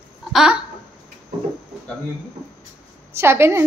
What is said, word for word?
ആ ശബിന്